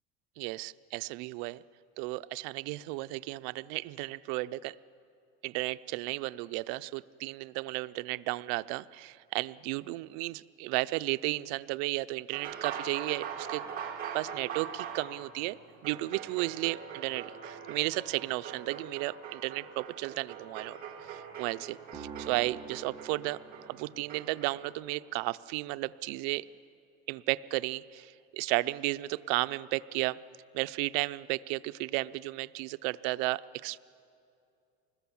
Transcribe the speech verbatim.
Yes, ऐसा भी हुआ है। तो अचानक ही ऐसा हुआ था कि हमारा नेट इंटरनेट प्रोवाइडर का इंटरनेट चलना ही बंद हो गया था। सो तीन दिन तक मतलब इंटरनेट डाउन रहा था। And due two means wifi लेते ही इंसान तब है या तो इंटरनेट काफ़ी चाहिए या उसके पास नेटवर्क की कमी होती है, ड्यू टू व्हिच वो इसलिए इंटरनेट ले। तो मेरे साथ सेकंड ऑप्शन था कि मेरा इंटरनेट प्रॉपर चलता नहीं था मोबाइल और मोबाइल से। सो I just opt for the, अब वो तीन दिन तक डाउन रहा तो मेरे काफ़ी मतलब चीज़ें इम्पैक्ट करी। स्टार्टिंग डेज़ में तो काम इम्पैक्ट किया, मेरा फ्री टाइम इम्पैक्ट किया कि फ्री टाइम पे जो मैं चीज़ें करता था, एक्स